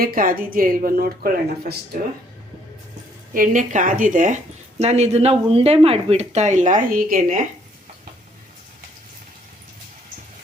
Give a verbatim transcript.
ಎಣ್ಣೆ ಕಾದಿದೆಯಾ ಇಲ್ವ ನೋಡ್ಕೊಳ್ಳೋಣ. ಫಸ್ಟು ಎಣ್ಣೆ ಕಾದಿದೆ. ನಾನು ಇದನ್ನು ಉಂಡೆ ಮಾಡಿಬಿಡ್ತಾ ಇಲ್ಲ, ಹೀಗೇ